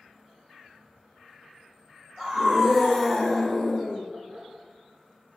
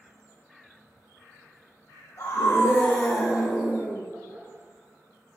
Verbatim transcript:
(no speech)